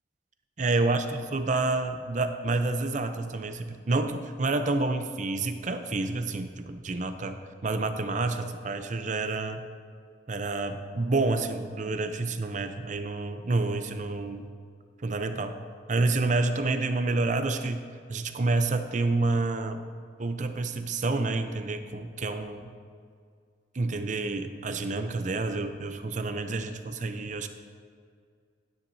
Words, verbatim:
É, eu acho que eu sou da, da, mais das exatas também. Sempre. Não, que- não era tão bom em física, física, assim, tipo, de nota, mas matemática, essa parte eu já era, era bom, assim, durante o ensino médio, aí no, no ensino fundamental. Aí no ensino médio também dei uma melhorada, acho que a gente começa a ter uma outra percepção, né, entender como que é um, entender as dinâmicas delas, e os funcionamentos, e a gente consegue, eu acho